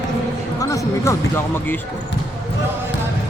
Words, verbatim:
Baka nasumigaw, di ka ako mag-i-score.